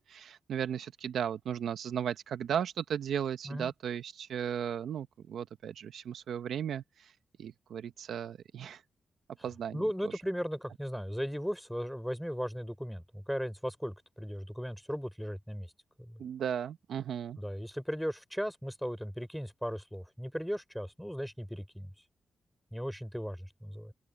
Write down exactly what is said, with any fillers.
Наверное, все-таки, да, вот нужно осознавать, когда что-то делать, да, Мгм. то есть, э, ну, к вот опять же, всему свое время и, как говорится, и опоздание Ну ну, это тоже. примерно как, не знаю, зайди в офис, вож возьми важный документ. Ну, какая разница, во сколько ты придешь? Документ всё равно будет лежать на месте, как бы. Да, мгм. Да, если придешь в час, мы с тобой там перекинемся парой слов. Не придешь в час, ну, значит, не перекинемся. Не очень-то и важно, что называется.